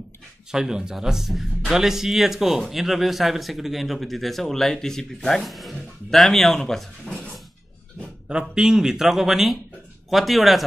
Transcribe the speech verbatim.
सहिलो हुन्छ र जसले सीएच को इन्टरभ्यू साइबर सेक्युरिटीको इन्टरभ्यू दिँदैछ उसलाई टीसीपी फ्ल्याग दामी आउनुपर्छ र पिङ भित्रको पनि कतिवटा छ